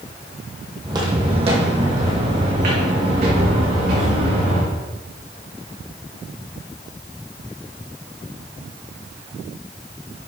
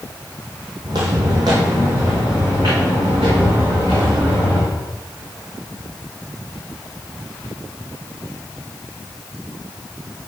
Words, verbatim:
(no speech)